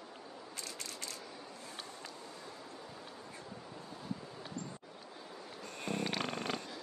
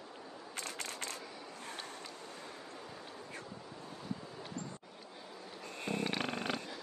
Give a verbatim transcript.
(no speech)